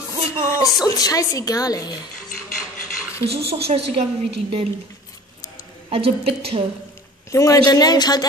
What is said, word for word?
Es ist uns scheißegal, ey. Es ist doch scheißegal, wie wir die nennen. Also bitte. Junge, dann nennt halt